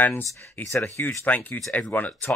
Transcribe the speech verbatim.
He said a huge thank you to everyone at Top